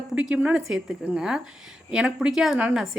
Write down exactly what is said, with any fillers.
பிடிக்கும்னா நான் சேர்த்துக்குங்க. எனக்கு பிடிக்காதனால நான்